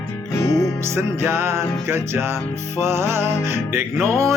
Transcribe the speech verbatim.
ผูกสัญญาณกระจ่างฟ้าเด็กน้อย